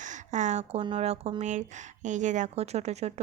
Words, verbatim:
কোনো রকমের এই যে দেখো ছোট ছোট